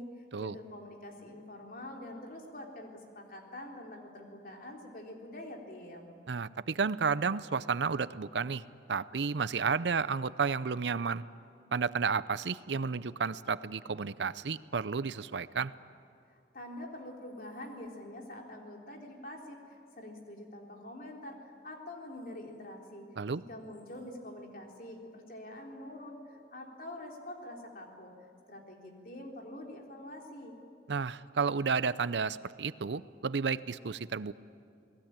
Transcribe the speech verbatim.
Betul. Jaga komunikasi informal dan terus kuatkan kesepakatan tentang keterbukaan sebagai budaya tim. Nah, tapi kan kadang suasana udah terbuka nih, tapi masih ada anggota yang belum nyaman. Tanda-tanda apa sih yang menunjukkan strategi komunikasi perlu disesuaikan? Tanda perlu perubahan biasanya saat anggota jadi pasif, sering setuju tanpa komentar, atau menghindari interaksi. Lalu, Jika muncul miskomunikasi, kepercayaan menurun, atau respon terasa kaku, strategi tim perlu dievaluasi. nah kalau udah ada tanda seperti itu, lebih baik diskusi terbuka